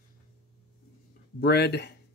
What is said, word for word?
bread